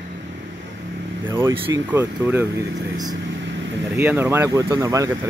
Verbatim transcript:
de hoy, cinco de octubre de dos mil trece. Energía normal, acueducto normal que